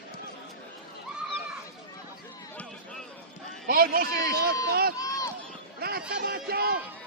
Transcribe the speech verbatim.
Chodź, musisz! Wraca, Macio!